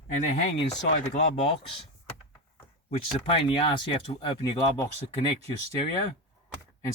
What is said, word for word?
and they hang inside the glove box, which is a pain in the ass. You have to open your glove box to connect your stereo.